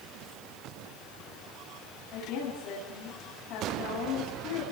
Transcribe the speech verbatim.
Again, said, have no